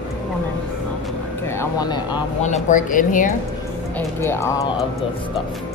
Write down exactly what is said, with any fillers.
I wanna, okay, I wanna, I wanna break in here and get all of the stuff.